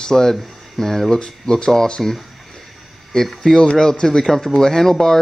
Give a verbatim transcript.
sled, man, it looks looks awesome. It feels relatively comfortable. The handlebar